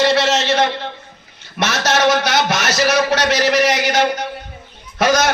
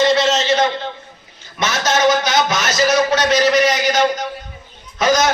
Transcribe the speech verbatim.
ಬೇರೆ ಬೇರೆ ಆಗಿದಾವ್, ಮಾತಾಡುವಂತ ಭಾಷೆಗಳು ಕೂಡ ಬೇರೆ ಬೇರೆ ಆಗಿದಾವ್. ಹೌದಾ?